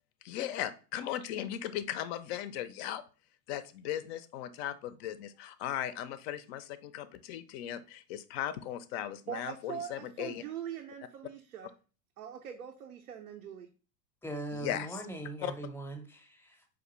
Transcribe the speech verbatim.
Yeah, come on, T M. You can become a vendor. Yep. That's business on top of business. All right, I'm going to finish my second cup of tea, T M. It's popcorn style. It's nine forty-seven a.m. Julie and then Felicia. Oh, okay, go Felicia and then Julie. Good yes. morning, everyone.